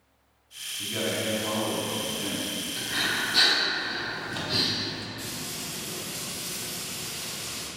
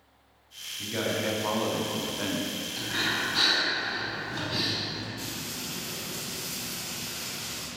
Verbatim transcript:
You gotta have politics in the thing.